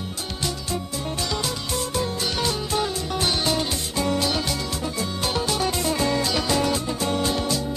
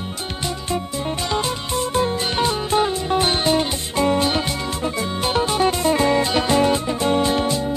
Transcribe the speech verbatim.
(no speech)